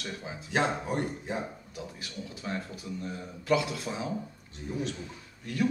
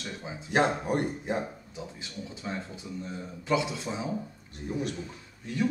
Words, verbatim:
zeg maar. Ja, mooi. Ja. Dat is ongetwijfeld een uh, prachtig verhaal. Het is een jongensboek. Een